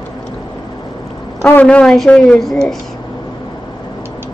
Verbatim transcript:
Oh no, I should use this.